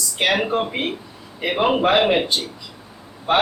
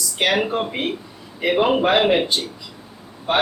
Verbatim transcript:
scan copy এবং biometric